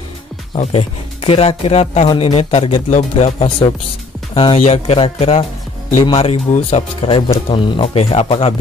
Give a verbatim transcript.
Oke, okay. Kira-kira tahun ini target lo berapa subs? Uh, ya kira-kira lima ribu subscriber ton. Oke, okay. Apakah